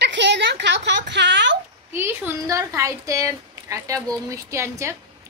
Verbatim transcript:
খেয়ে দাও, খাও খাও খাও। কি সুন্দর খাইতে। একটা বউ মিষ্টি আনছে।